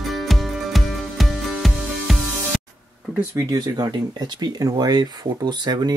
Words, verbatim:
Today's video is regarding H P Envoy Photo seven